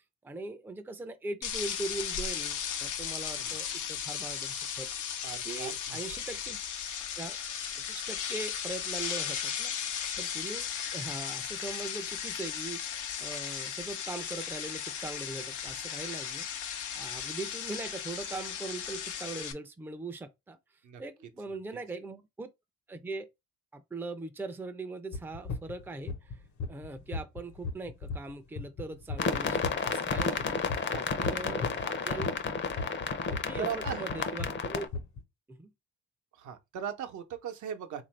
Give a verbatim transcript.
आणि म्हणजे कसं ना एटी ट्वेंटी रूल जो आहे ना, तो मला वाटतं इथं फार मार्गदर्शक ठरतो, की अच्छा. ऐंशी टक्के त्या तीस टक्के प्रयत्नांमुळे होतात ना, तर तुम्ही हां, असं समजणं चुकीचं आहे, की अ, सतत काम करत राहिल्याने खूप चांगले रिझल्ट येतात, असं काही नाहीये. अगदी तुम्ही नाही का थोडं काम करून पण खूप चांगले रिझल्ट्स मिळवू शकता. एक नक्कीच, म्हणजे नाही का नक्कीच. एक मूलभूत हे आपलं विचारसरणीमध्येच हा फरक आहे, अ, की आपण खूप नाही का काम केलं तरच चांगले रिझल्ट येतात असं काही नाही. तर आपल्याला किती तर आता एफर्टमध्ये किंवा हं, हं. हां, तर आता होतं कसं आहे बघा